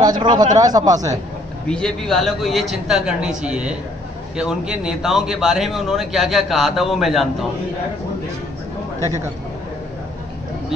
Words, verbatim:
राजभर को खतरा है सपा से। बीजेपी वालों को ये चिंता करनी चाहिए कि उनके नेताओं के बारे में उन्होंने क्या क्या कहा था वो मैं जानता हूँ। क्या क्या कहा?